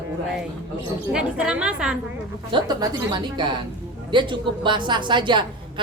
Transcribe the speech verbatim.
urai. Nggak dikeramasan. Tetap nanti dimandikan. Dia cukup basah saja.